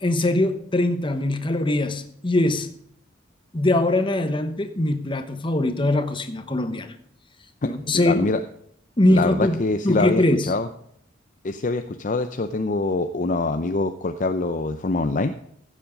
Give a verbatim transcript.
En serio, treinta mil calorías y es de ahora en adelante mi plato favorito de la cocina colombiana. No Ah, sé, mira, la Nico, verdad es ¿tú, que sí tú la qué había crees? escuchado. Eh, sí había escuchado, de hecho tengo unos amigos con los que hablo de forma online